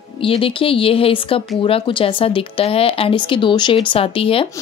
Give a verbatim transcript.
ये देखिए ये है इसका पूरा कुछ ऐसा दिखता है एंड इसकी दो शेड्स आती है।